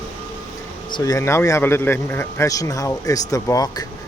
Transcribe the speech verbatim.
So yeah, now we have a little impression how is the walk